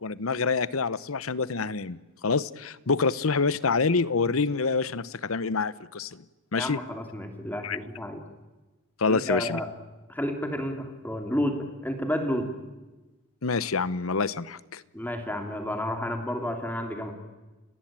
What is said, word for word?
وانا دماغي رايقه كده على الصبح عشان دلوقتي انا هنام خلاص. بكره الصبح يا باشا تعالى لي ووريني بقى يا باشا نفسك هتعمل ايه معايا في القصه دي، ماشي؟ يا عم خلاص ماشي بالله عليك تعالى. خلاص يا باشا خليك فاكر ان انت خسران لوزر، انت باد لوزر. ماشي يا عم الله يسامحك. ماشي يا عم يلا انا هروح انام برضه عشان انا عندي جامعه.